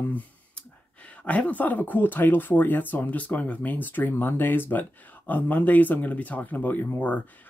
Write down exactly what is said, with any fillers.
Um, I haven't thought of a cool title for it yet, so I'm just going with Mainstream Mondays, but on Mondays I'm going to be talking about your more